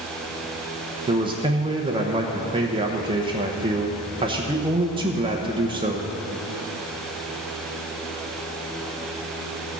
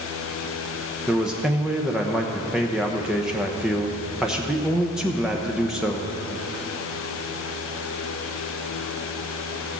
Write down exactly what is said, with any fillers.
If there was any way that I might repay the obligation I feel, I should be only too glad to do so.